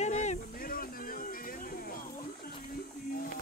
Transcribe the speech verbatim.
Get him!